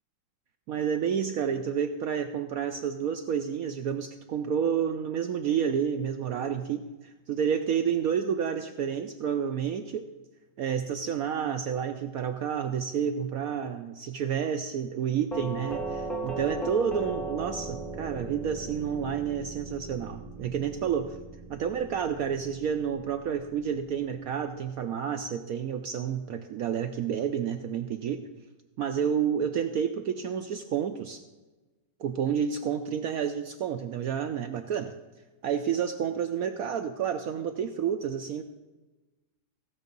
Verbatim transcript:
Mas é bem isso, cara. E tu vê que para comprar essas duas coisinhas, digamos que tu comprou no mesmo dia ali, mesmo horário, enfim, tu teria que ter ido em dois lugares diferentes, provavelmente, é, estacionar, sei lá, enfim, parar o carro, descer, comprar, se tivesse o item, né? Então é todo um... Nossa, cara, a vida assim no online é sensacional. É que nem tu falou. Até o mercado, cara, esses dias no próprio iFood ele tem mercado, tem farmácia, tem opção para galera que bebe, né, também pedir. Mas eu, eu tentei porque tinha uns descontos, cupom de desconto, trinta reais de desconto, então já, né, bacana. Aí fiz as compras no mercado, claro, só não botei frutas, assim,